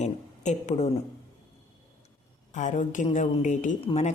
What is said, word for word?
నేను ఎప్పుడూను ఆరోగ్యంగా ఉండేటి మన